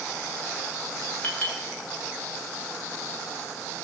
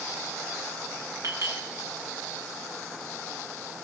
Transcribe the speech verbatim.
(no speech)